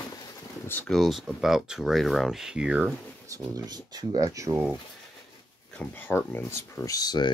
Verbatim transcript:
This goes about to right around here. So there's two actual compartments per se.